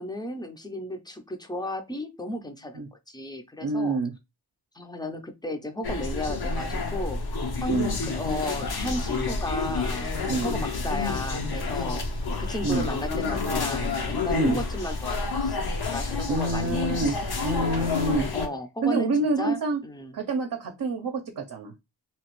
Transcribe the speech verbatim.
는 음식인데 조 그 조합이 너무 괜찮은 음. 거지. 그래서 음. 아 나는 그때 이제 화가 내가 돼 가지고 한 그 어 한 친구가 햄버거 박사야. 그래서 그 친구를 만날 때마다 맨날 음. 햄버거집만 좋아하고 맛있는 햄버거 많이 음. 먹었어. 음. 어 근데 허거는 우리는 진짜 항상 갈 음. 때마다 같은 허거집 가잖아.